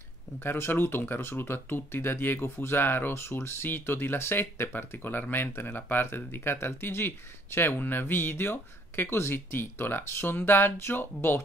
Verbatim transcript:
Un caro saluto, un caro saluto a tutti da Diego Fusaro. Sul sito di La sette, particolarmente nella parte dedicata al T G, c'è un video che così titola: sondaggio, boccia